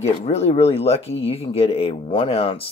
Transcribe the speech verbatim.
Get really, really lucky, you can get a one ounce